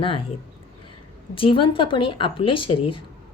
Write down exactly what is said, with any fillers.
आहेत. जिवंतपणे आपले शरीर